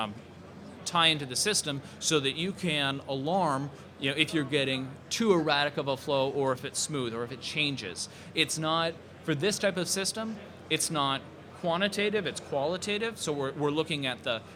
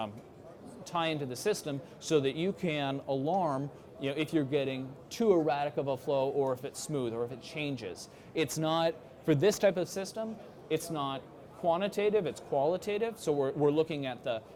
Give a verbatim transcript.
um, tie into the system so that you can alarm, you know, if you're getting too erratic of a flow or if it's smooth or if it changes. It's not, for this type of system, it's not quantitative, it's qualitative. So we're, we're looking at the